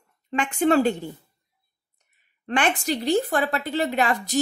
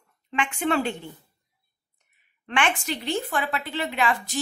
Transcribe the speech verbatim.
maximum degree. Max degree for a particular graph G